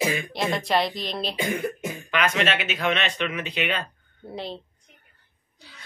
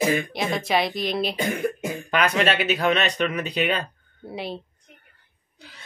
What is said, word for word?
या तो चाय पियेंगे। पास में जाके दिखाओ ना, स्टोर में दिखेगा नहीं।